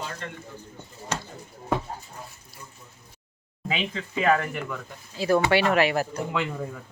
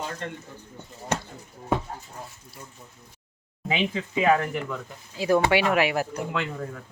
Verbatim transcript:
Nine fifty ಆರೆಂಜಲ್ಲಿ ಬರುತ್ತೆ. ಇದು ಒಂಬೈನೂರ ಐವತ್ತು ಒಂಬೈನೂರ ಐವತ್ತು